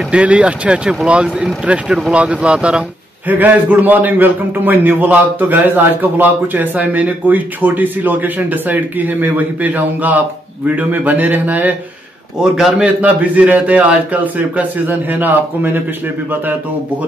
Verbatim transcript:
Daily अच्छे अच्छे vlogs, interested vlogs लाता रहूं। Hey guys, good morning, welcome to my new vlog. तो गाइस आज का व्लॉग कुछ ऐसा है, मैंने कोई छोटी सी लोकेशन डिसाइड की है, मैं वहीं पे जाऊंगा, आप वीडियो में बने रहना है। और घर में इतना बिजी रहते हैं आजकल, सेब का सीजन है ना, आपको मैंने पिछले भी बताया, तो बहुत